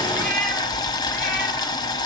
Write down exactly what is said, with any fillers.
(no speech)